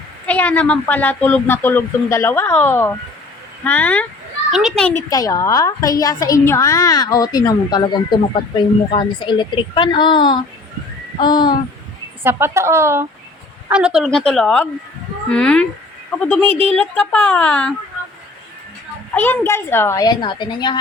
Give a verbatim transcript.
Kaya naman pala tulog na tulog tong dalawa, oh. Ha? Init na init kayo? Kaya sa inyo, ah. O, tinan mo talagang tumapat pa yung mukha niya sa electric pan, oh. Oh, isa pa to, oh. Ano, tulog na tulog? Hmm? Ako, dumidilat ka pa. Ayan, guys. Oh, ayan, oh. Tinan nyo, ha.